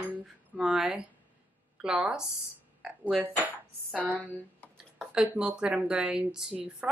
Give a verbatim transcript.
my glass with some oat milk that I'm going to froth.